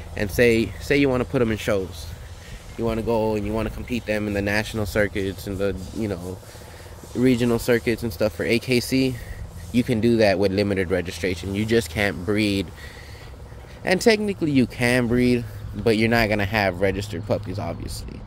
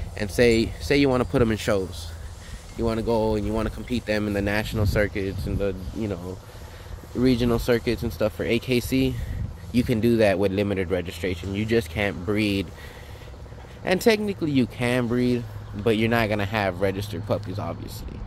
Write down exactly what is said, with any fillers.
and say say you want to put them in shows. You want to go and you want to compete them in the national circuits and the, you know, regional circuits and stuff for A K C. You can do that with limited registration. You just can't breed. And technically you can breed, but you're not going to have registered puppies, obviously.